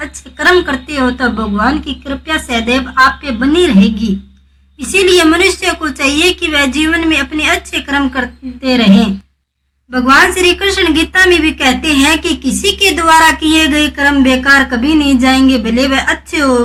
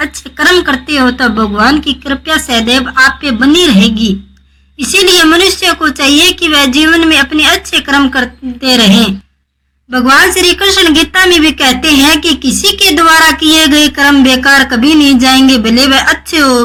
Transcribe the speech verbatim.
अच्छे कर्म करते हो तो भगवान की कृपा सदैव आप पे बनी रहेगी। इसीलिए मनुष्य को चाहिए कि वह जीवन में अपने अच्छे कर्म करते रहें। भगवान श्री कृष्ण गीता में भी कहते हैं कि किसी के द्वारा किए गए कर्म बेकार कभी नहीं जाएंगे, भले वह अच्छे हो